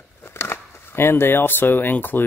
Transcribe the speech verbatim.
And they also include